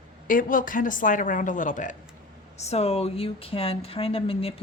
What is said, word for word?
it will kind of slide around a little bit. So you can kind of manipulate